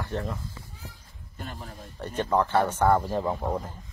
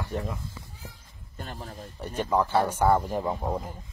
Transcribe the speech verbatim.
Chẳng không? Chích đọt khai và sao với nhau bằng phụ này.